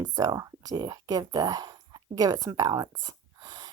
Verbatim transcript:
So to give the give it some balance.